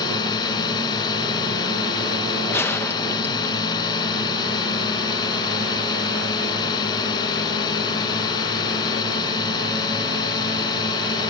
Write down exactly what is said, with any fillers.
(no speech)